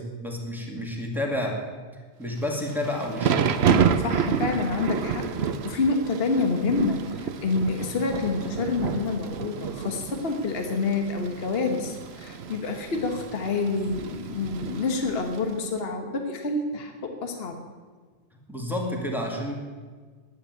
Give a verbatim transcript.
بس مش مش يتابع مش بس يتابع او صح فعلا عندك حق. وفي نقطة تانية مهمة إن سرعة الانتشار المعلومة المطلوبة خاصة في الأزمات أو الكوارث بيبقى في ضغط عالي نشر الأخبار بسرعة، وده بيخلي التحقق أصعب. بالظبط كده، عشان